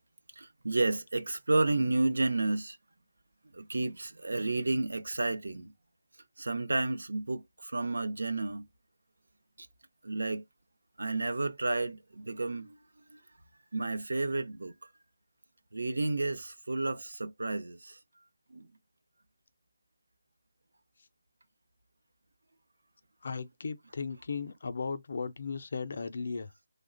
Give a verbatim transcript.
Yes, exploring new genres keeps reading exciting. Sometimes book from a genre like I never tried become my favorite book. Reading is full of surprises. I keep thinking about what you said earlier.